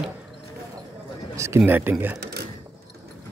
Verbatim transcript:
इसकी नेटिंग है।